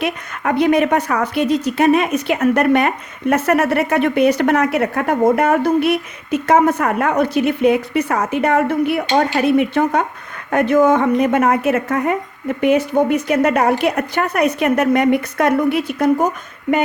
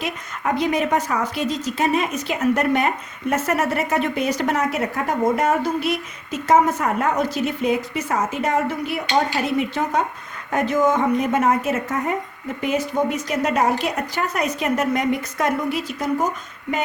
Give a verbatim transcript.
के अब ये मेरे पास हाफ़ के जी चिकन है, इसके अंदर मैं लहसुन अदरक का जो पेस्ट बना के रखा था वो डाल दूँगी, टिक्का मसाला और चिली फ्लेक्स भी साथ ही डाल दूँगी, और हरी मिर्चों का जो हमने बना के रखा है पेस्ट वो भी इसके अंदर डाल के अच्छा सा इसके अंदर मैं मिक्स कर लूँगी चिकन को। मैं